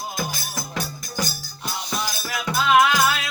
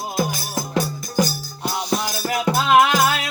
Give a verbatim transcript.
আমার ব্যথা